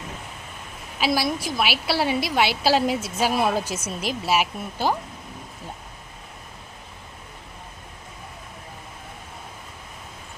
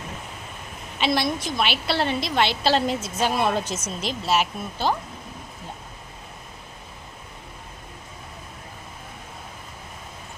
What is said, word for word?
And మంచి white colour అండి, white colour మీద జిగ్జాగ్ మోడల్ వచ్చేసింది బ్లాక్తో.